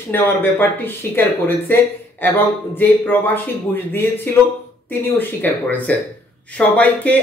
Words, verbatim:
নেওয়ার ব্যাপারটি স্বীকার করেছে এবং যে প্রবাসী ঘুষ দিয়েছিল তিনিও স্বীকার করেছেন। সবাইকে